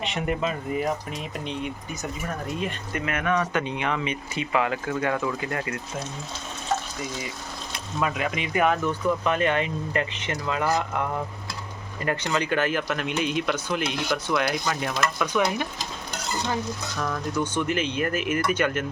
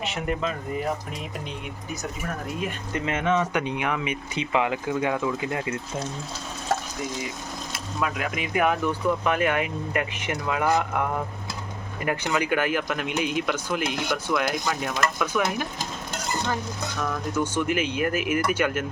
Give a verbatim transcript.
Ration ਦੇ ਬਣ ਰਹੇ ਆ ਆਪਣੀ ਪਨੀਰ ਦੀ ਸਬਜ਼ੀ ਬਣਾ ਰਹੀ ਹੈ ਤੇ ਮੈਂ ਨਾ ਧਨੀਆ ਮੇਥੀ ਪਾਲਕ ਵਗੈਰਾ ਤੋੜ ਕੇ ਲਿਆ ਕੇ ਦਿੱਤਾ ਇਹਨੂੰ ਤੇ ਬਣ ਰਿਹਾ ਪਨੀਰ। ਤੇ ਆ ਦੋਸਤੋ ਆਪਾਂ ਲਿਆ ਇੰਡਕਸ਼ਨ ਵਾਲਾ ਆ ਇੰਡਕਸ਼ਨ ਵਾਲੀ ਕੜਾਈ ਆਪਾਂ ਨਵੀਂ ਲਈ ਸੀ ਪਰਸੋਂ ਲਈ ਸੀ ਪਰਸੋਂ ਆਇਆ ਸੀ ਭਾਂਡਿਆਂ ਵਾਲਾ ਪਰਸੋਂ ਆਇਆ ਸੀ ਨਾ ਹਾਂਜੀ ਹਾਂ ਤੇ ਦੋ ਸੌ ਦੀ ਲਈ ਹੈ ਤੇ ਇਹਦੇ ਤੇ ਚੱਲ ਜਾਂਦੀ